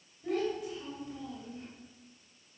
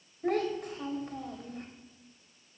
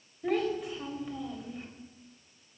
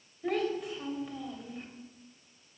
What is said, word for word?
Listen.